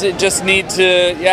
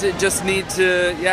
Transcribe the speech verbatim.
Just need to, yeah.